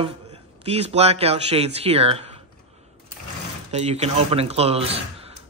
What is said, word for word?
these blackout shades here that you can open and close